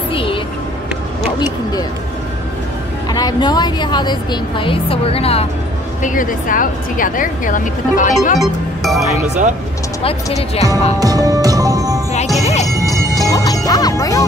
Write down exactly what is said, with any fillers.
see what we can do. And I have no idea how this game plays, so we're gonna figure this out together. Here, let me put the volume up. Volume is up. Let's hit a jackpot. Did I get it? Oh my God, Royal